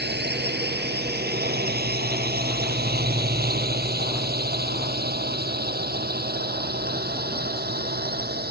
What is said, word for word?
(no speech)